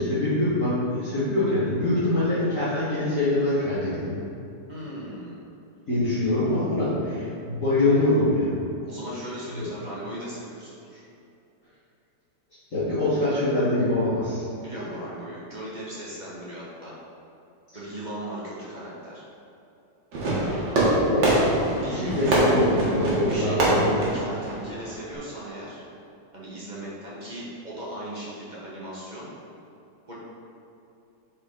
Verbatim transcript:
Sebebi büyük bak sebebi yok yani. Büyük ihtimalle kertenkele sayılarından kaynaklı diye düşünüyorum ama buna bayılama yok yani. O zaman şöyle söyleyeceğim. Rango'yu da seviyorsundur. Ya bir Oscar filmlerinde gibi olmaz. Biliyor musun Rango'yu? Johnny Depp seslendiriyor hatta. Böyle yılan var, kötü karakter. Kertenkele seviyorsan eğer, hani izlemekten, ki o da aynı şekilde animasyon.